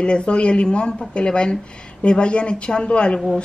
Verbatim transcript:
Les doy el limón para que le vayan, le vayan echando al gusto.